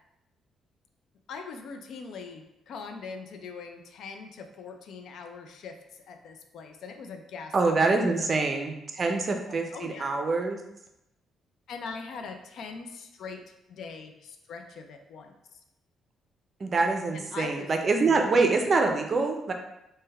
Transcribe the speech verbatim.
I was routinely conned into doing ten to fourteen hour shifts at this place, and it was a Oh, that is gaslighting insane. ten to point. Oh, fifteen yeah. hours? And I had a ten straight day stretch of it once. That is And I insane. was Like, isn't that wait, isn't that illegal? Li